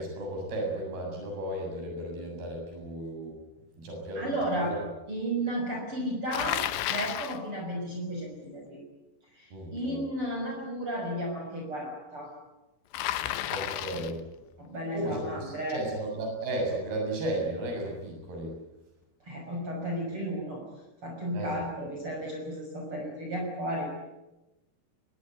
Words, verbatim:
crescono col tempo, immagino poi, e dovrebbero diventare più, diciamo, più Allora, adulti. in cattività crescono fino a venticinque centimetri, in Ok, natura arriviamo anche ai quaranta. ok. Va belle Quindi sono, eh, salamandre. sono, gra- eh, sono grandicelli, non è che sono piccoli. Eh, ottanta litri l'uno, fatti un Eh, calcolo, mi serve centosessanta litri di acquario.